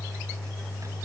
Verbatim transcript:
(no speech)